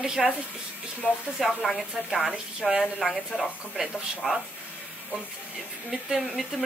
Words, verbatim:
Und ich weiß nicht, ich, ich mochte es ja auch lange Zeit gar nicht. Ich war ja eine lange Zeit auch komplett auf schwarz. Und mit dem, mit dem